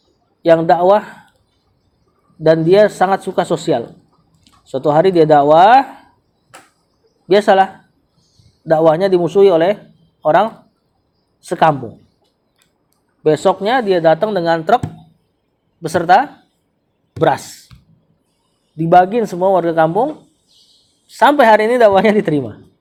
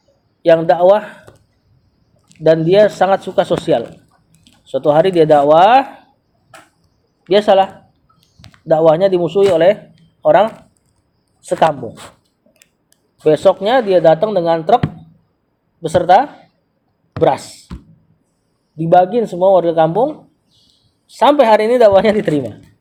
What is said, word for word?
yang dakwah dan dia sangat suka sosial. Suatu hari dia dakwah, biasalah dakwahnya dimusuhi oleh orang sekampung. Besoknya dia datang dengan truk beserta beras, dibagiin semua warga kampung. Sampai hari ini dakwahnya diterima.